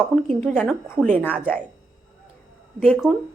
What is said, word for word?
তখন কিন্তু যেন খুলে না যায়। দেখুন